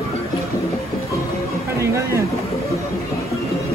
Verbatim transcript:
看你看你。